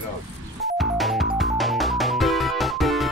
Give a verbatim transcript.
No.